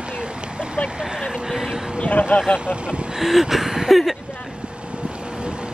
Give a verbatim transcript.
It's like something I've been doing. Yeah.